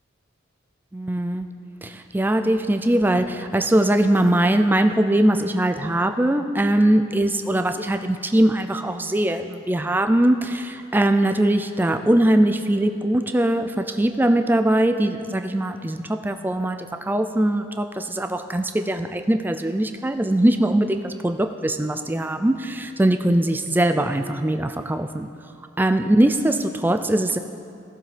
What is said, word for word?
Mhm. Ja, definitiv, weil, weißt du, sage ich mal, mein mein Problem, was ich halt habe, ähm, ist oder was ich halt im Team einfach auch sehe. Wir haben, ähm, natürlich da unheimlich viele gute Vertriebler mit dabei, die, sage ich mal, die sind Top-Performer, die verkaufen top. Das ist aber auch ganz viel deren eigene Persönlichkeit. Das ist nicht mal unbedingt das Produktwissen, was die haben, sondern die können sich selber einfach mega verkaufen. Ähm, nichtsdestotrotz ist es